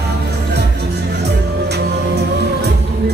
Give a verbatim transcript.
(no speech)